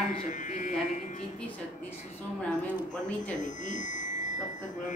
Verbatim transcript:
शक्ति यानी कि जीती शक्ति सुषुम्ना में ऊपर नीचे चलेगी तब तक